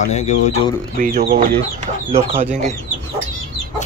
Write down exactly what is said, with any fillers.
आने के वो जो बीज होगा वो ये लोग खा जाएंगे।